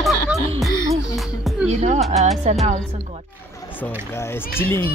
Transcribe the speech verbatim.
You know, uh, Sana also got. So guys, chilling.